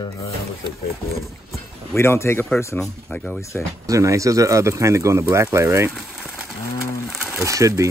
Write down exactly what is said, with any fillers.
We don't take it personal, like I always say. Those are nice. Those are uh, the kind that go in the black light, right? Um, or should be.